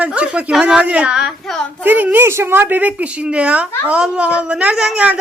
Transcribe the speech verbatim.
Çık bakayım, tamam hadi hadi. Ya, tamam, tamam. Senin ne işin var bebek peşinde ya? Allah Allah. Nereden geldi?